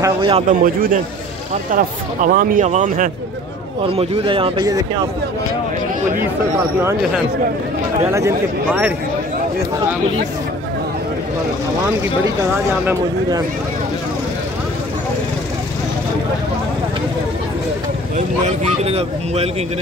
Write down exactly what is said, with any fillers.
है वो यहाँ पे मौजूद हैं। हर तरफ आवाम ही आवाम है और मौजूद है यहाँ पे। ये देखें आप, पुलिस और कारकुनान जो है जला जिनके बाहर ये पुलिस और आवाम की बड़ी तादाद यहाँ पे मौजूद है। मोबाइल खींच लेगा, मोबाइल खींच